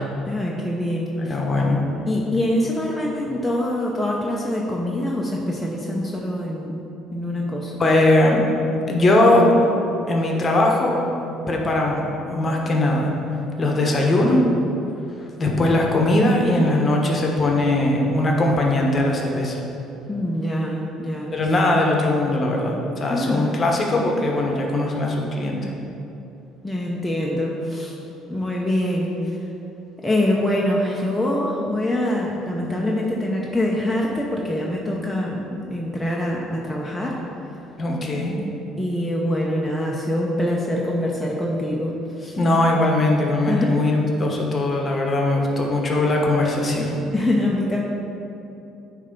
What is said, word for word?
Ah, qué bien. Pero bueno. ¿Y, y en ese bar venden todo, toda clase de comidas o se especializan solo en, en una cosa? Pues yo en mi trabajo preparamos más que nada los desayunos, después las comidas y en las noches se pone un acompañante a la cerveza. Mm, ya, ya. Pero nada del otro mundo, la verdad. O sea, es un clásico porque, bueno, ya conocen a sus clientes. Ya entiendo. Muy bien. Eh, bueno, yo voy a lamentablemente tener que dejarte porque ya me toca entrar a, a trabajar. Ok. Y bueno, nada, ha sido un placer conversar contigo. No, igualmente, igualmente, muy exitoso todo, la verdad, me gustó mucho la conversación. A mí también.